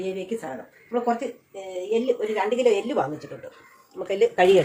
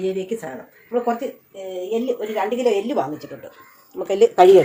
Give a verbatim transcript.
ഇതിലേക്ക് സാധനം നമ്മൾ കുറച്ച് എല്ല് ഒരു രണ്ട് കിലോ എല്ല് വാങ്ങിച്ചിട്ടുണ്ട്. നമുക്ക് എല്ല് കഴുകി